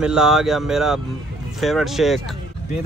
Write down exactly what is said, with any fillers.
मिला आ गया मेरा फेवरेट शेक।